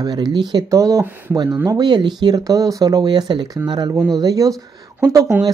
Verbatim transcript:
A ver, elige todo. Bueno, no voy a elegir todo, solo voy a seleccionar algunos de ellos. Junto con